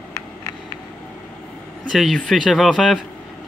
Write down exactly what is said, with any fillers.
So you fixed that for all five?